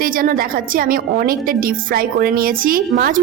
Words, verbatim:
যেন দেখাচ্ছি আমি অনেকটা ডিপ ফ্রাই করে নিয়েছি। মাছ